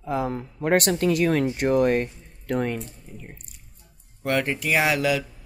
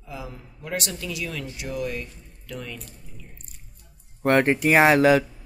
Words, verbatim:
Um, what are some things you enjoy doing in here? Well, the thing I love